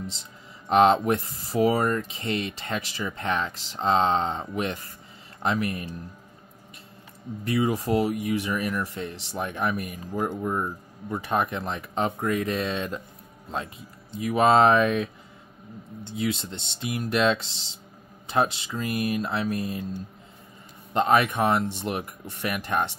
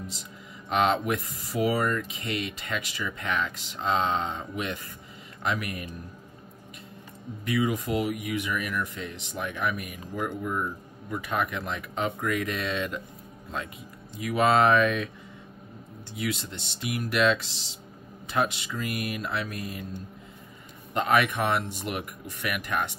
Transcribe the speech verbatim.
uh, with four K texture packs, uh, with, I mean, beautiful user interface. Like, I mean, we're we're we're talking like upgraded, like U I, use of the Steam Deck's touchscreen. I mean, the icons look fantastic.